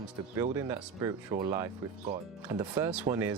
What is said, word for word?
to building that spiritual life with God. And the first one is